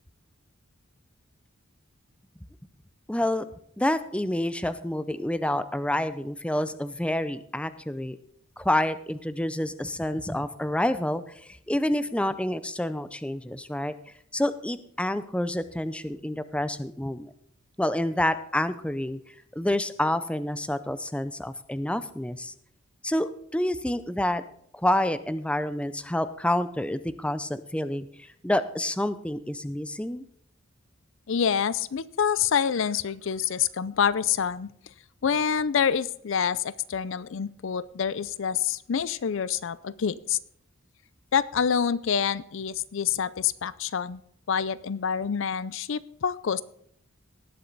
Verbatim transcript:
Well, that image of moving without arriving feels very accurate. Quiet introduces a sense of arrival, even if nothing external changes, right? So it anchors attention in the present moment. Well, in that anchoring, there's often a subtle sense of enoughness. So, do you think that quiet environments help counter the constant feeling that something is missing? Yes, because silence reduces comparison. When there is less external input, there is less measure yourself against. That alone can ease dissatisfaction. Quiet environment shift focus